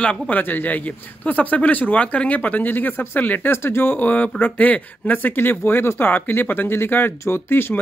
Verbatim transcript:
आपको पता चल जाएगी। तो सबसे पहले शुरुआत करेंगे पतंजलि के सबसे लेटेस्ट जो प्रोडक्ट है नशे के लिए, वो है दोस्तों आपके लिए पतंजलि का ज्योतिष